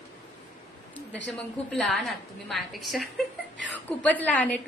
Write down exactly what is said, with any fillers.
जसे मग खूप लहान आहात तुम्ही माझ्यापेक्षा खूपच लहान आहे